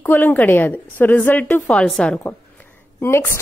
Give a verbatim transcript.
ஈக்குவலும் கிடையாது. So result ஃபால்ஸா இருக்கும். Next